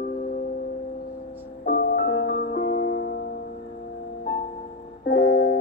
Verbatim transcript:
(no speech)